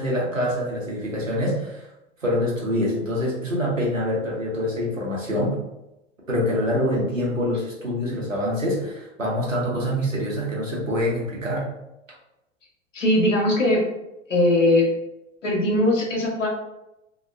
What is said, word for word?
de la casa, ni las edificaciones fueron destruidas. Entonces es una pena haber perdido toda esa información, pero que a lo largo del tiempo los estudios y los avances van mostrando cosas misteriosas que no se pueden explicar. Sí, digamos que eh, perdimos esa parte